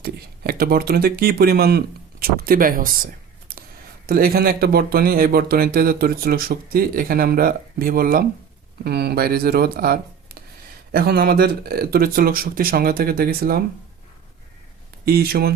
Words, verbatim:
একটা বর্তনীতে কি পরিমাণ শক্তি ব্যয় হচ্ছে। তাহলে এখানে একটা বর্তনী, এই বর্তনীতে যে তড়িৎচুম্বক শক্তি, এখানে আমরা ভি বললাম, বাইরে যে রোধ আর। এখন আমাদের তড়িৎচুম্বক শক্তির সংজ্ঞা থেকে দেখেছিলাম ই সমান